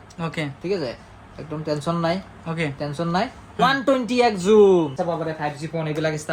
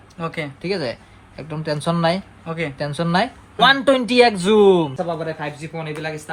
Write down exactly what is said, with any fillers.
okay ঠিক আছে একদম টেনশন নাই ওকে টেনশন নাই one twenty x zoom সব আবার five G ফোন এগুলা